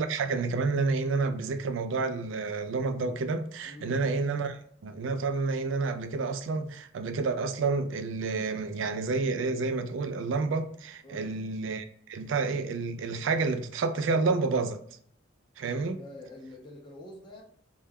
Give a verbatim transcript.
لك حاجه ان كمان ان انا ايه ان انا بذكر موضوع ال- اللمط ده وكده، ان انا ايه ان انا ان انا طبعا ان انا ايه ان انا قبل كده اصلا قبل كده اصلا ال- يعني زي ايه زي ما تقول اللمبه، مم. ال- بتاع ايه ال- الحاجه اللي بتتحط فيها اللمبه باظت، فاهمني؟ ده ال- ده اللي كان غوص ده.